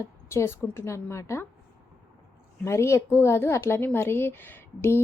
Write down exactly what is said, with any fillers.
చేసుకుంటున్నాను అనమాట. మరీ ఎక్కువ కాదు, అట్లని మరీ డీ